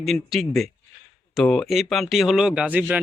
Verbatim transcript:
দিন টিকবে। তো এই পাম্পটি হলো গাজী ব্র্যান্ড